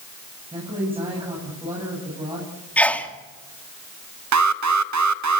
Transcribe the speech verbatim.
Echoing's eye caught the flutter of the broad